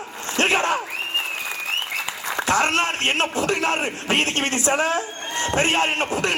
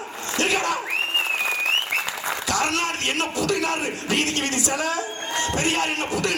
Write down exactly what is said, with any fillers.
இருக்கடா. கருணாநிதி என்ன புடுங்கினாரு வீதிக்கு வீதி சிலை, பெரியார் என்ன புடு